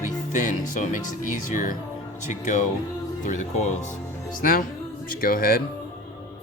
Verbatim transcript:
thin, so it makes it easier to go through the coils. So now, just go ahead